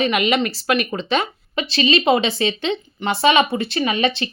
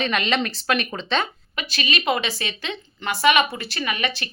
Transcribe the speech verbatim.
நல்லா மிக்ஸ் பண்ணி கொடுத்தேன். இப்போ சில்லி பவுடர் சேர்த்து மசாலா பிடிச்சி நல்லா சிக்